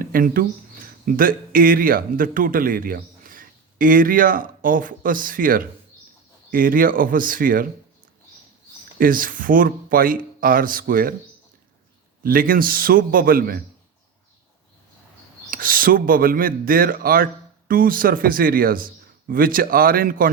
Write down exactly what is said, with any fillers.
into the area, the total area. Area of a sphere, area of a sphere is four pi are square. लेकिन soap bubble में soap bubble में there are to surface areas which are in